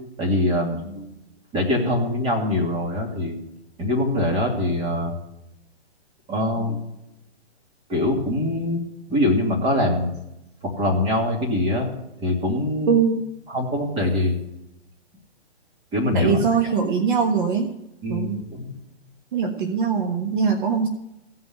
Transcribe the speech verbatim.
Tại vì, ờ, để chơi thân với nhau nhiều rồi á, thì những cái vấn đề đó thì, ờ, ờ, kiểu, cũng ví dụ như mà có làm phật lòng nhau hay cái gì á, thì cũng Ừ. hông có vấn đề gì. Kiểu, mình Tại hiểu vì do hiểu ý nhau rồi ấy. Ừ. Ừm. Hiểu tính nhau rồi, nên là cũng không